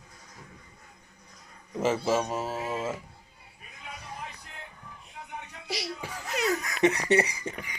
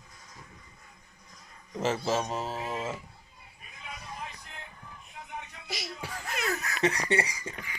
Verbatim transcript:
Bak bak bak bak.